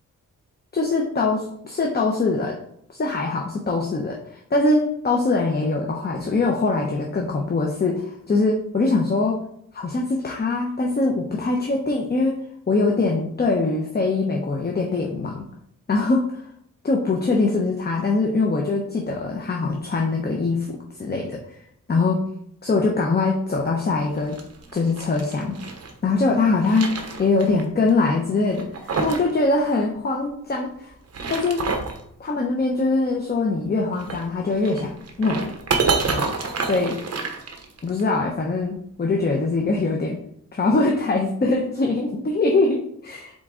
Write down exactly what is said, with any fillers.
就是都是都是人，是还好是都是人，但是都是人也有一个坏处，因为我后来觉得更恐怖的是，就是我就想说好像是他，但是我不太确定，因为我有点对于非美国人有点脸盲，然后就不确定是不是他，但是因为我就记得他好像穿那个衣服之类的，然后所以我就赶快走到下一个就是车厢。然后结果他好像也有点跟来之类的，我就觉得很慌张。但是他们那边就是说你越慌张，他就越想弄，所以不知道哎，反正我就觉得这是一个有点traumatized的经历。